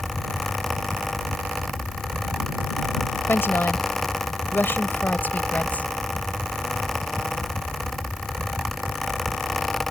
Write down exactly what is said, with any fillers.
twenty-nine. Russian fried sweetbreads.